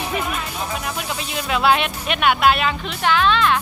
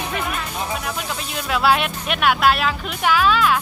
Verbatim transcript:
คณะเพิ่นก็ไปยืนแบบว่าเฮ็ดเฮ็ดหน้าตาอย่างคือจ้า